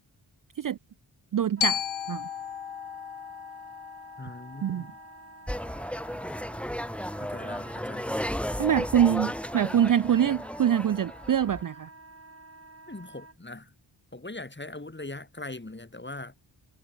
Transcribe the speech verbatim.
ที่จะโดนจับอ่ะแบบคุณแบบคุณแทนคุณนี่คุณแทนคุณจะเลือกแบบไหนคะเป็นผมนะผมก็อยากใช้อาวุธระยะไกลเหมือนกันแต่ว่า